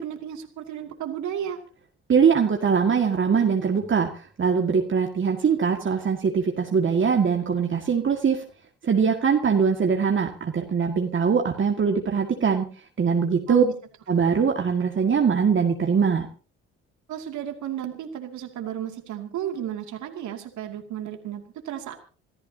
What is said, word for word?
pendampingan suportif dan peka budaya. Pilih anggota lama yang ramah dan terbuka, lalu beri pelatihan singkat soal sensitivitas budaya dan komunikasi inklusif. Sediakan panduan sederhana agar pendamping tahu apa yang perlu diperhatikan. Dengan begitu, Oh, bisa tuh. peserta baru akan merasa nyaman dan diterima. Kalau sudah ada pendamping tapi peserta baru masih canggung, gimana caranya ya supaya dukungan dari pendamping itu terasa